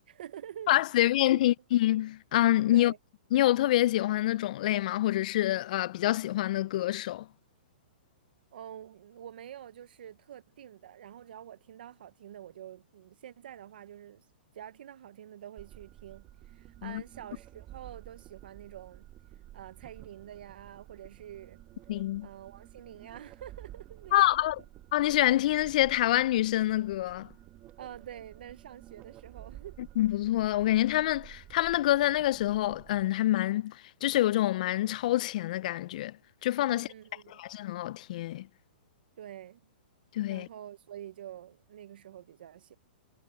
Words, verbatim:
啊，随便听听。嗯，你有对，你有特别喜欢的种类吗？或者是呃比较喜欢的歌手？嗯，我没有就是特定的，然后只要我听到好听的，我就嗯，现在的话就是只要听到好听的都会去听。嗯，小时候都喜欢那种，呃，蔡依林的呀，或者是听嗯、呃王心凌呀那种。啊，你喜欢听那些台湾女生的歌？嗯，对，那是上学的时候。挺不错的，我感觉他们他们的歌在那个时候，嗯，还蛮就是有种蛮超前的感觉，就放到现在嗯嗯，还是很好听诶。对，然对，后所以就那个时候比较喜欢。